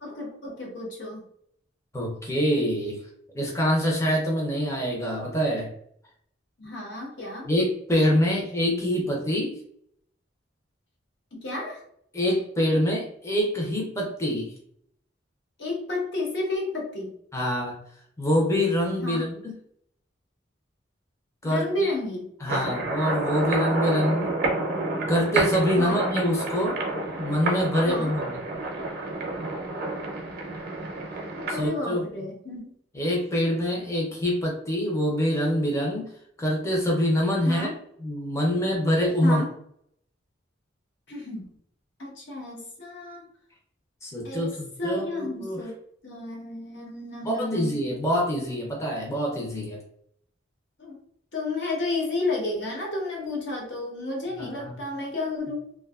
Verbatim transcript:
Okay okay पूछो। Okay, इसका answer शायद तुम्हें नहीं आएगा, पता है। हाँ क्या? एक पेड़ में एक ही पत्ती। क्या? एक पेड़ में एक ही पत्ती। एक पत्ती, सिर्फ एक पत्ती? हाँ, वो भी रंग हाँ। बिरंग रंग करते। बिरंगी? हाँ, और वो भी रंग बिरंग करते सभी नमन है हाँ उसको, मन में भरे हाँ। उमंग। अरे सोचो। बाप रे। एक पेड़ में एक ही पत्ती, वो भी रंग बिरंग करते सभी नमन है, हाँ मन में भरे उमंग। हाँ। अच्छा ऐसा। सोचो ऐसा सोचो। क्या हो सकता है? बहुत इजी है, बहुत इजी है, पता है, बहुत इजी है। तुम्हें तो इजी लगेगा ना, तुमने पूछा तो, मुझे नहीं हाँ, लगता, मैं क्या करूं?